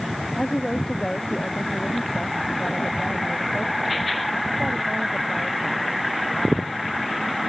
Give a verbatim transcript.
Everywhere to go, she opens a wooden chest that is a brand made of birch bark. She started going with the flower pot.